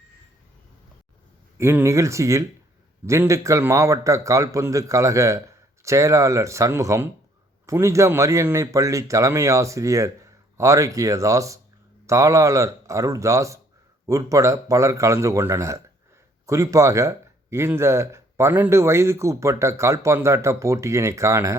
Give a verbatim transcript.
இந்நிகழ்ச்சியில் திண்டுக்கல் மாவட்ட கால்பந்து கழக செயலாளர் சண்முகம், புனித மரியன்னை பள்ளி தலைமை ஆசிரியர் ஆரோக்கியதாஸ், தாளாளர் அருள்தாஸ் உட்பட பலர் கலந்து கொண்டனர். குறிப்பாக இந்த பன்னெண்டு வயதுக்கு உட்பட்ட கால்பந்தாட்ட போட்டியினை காண